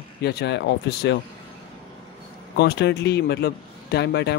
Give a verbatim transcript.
या चाहे ऑफिस से हो, कॉन्स्टेंटली मतलब टाइम बाय टाइम